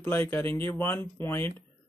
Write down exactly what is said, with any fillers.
apply करेंगे one point